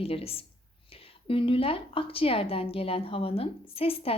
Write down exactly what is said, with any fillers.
biliriz. Ünlüler akciğerden gelen havanın ses tellerine